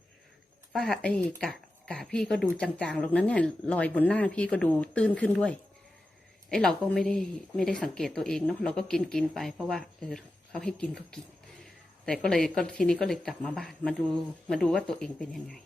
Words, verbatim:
ป้าไอ้กะกะพี่ก็ดูจางๆลงนั้นเนี่ยรอยบนหน้าพี่ก็ดูตื้นขึ้นด้วยไอ้เราก็ไม่ได้ไม่ได้สังเกตตัวเองเนาะเราก็กินกินไปเพราะว่าเออเขาให้กินก็กินแต่ก็เลยก็ทีนี้ก็เลยกลับมาบ้านมาดูมาดูว่าตัวเองเป็นยังไง